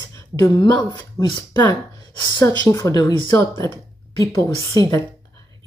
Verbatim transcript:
the month we spend searching for the result that people see that